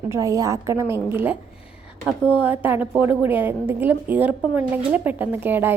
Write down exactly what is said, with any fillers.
Dry ആക്കണമെങ്കിൽ. അപ്പോൾ തണുപ്പോട് കൂടി എന്തെങ്കിലും ഈർപ്പമുണ്ടെങ്കിൽ പെട്ടെന്ന് കേടായി